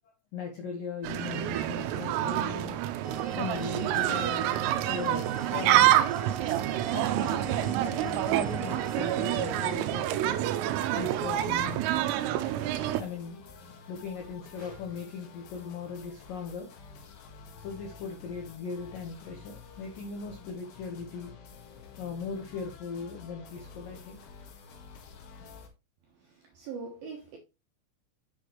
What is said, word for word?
naturally or I mean, looking at instead of uh, making people morally stronger, so this could create guilt and pressure, making you know spirituality uh, more fearful than peaceful, I think. So if